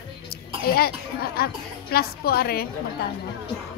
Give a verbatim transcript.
Eh, uh, uh, plus po are, magkano?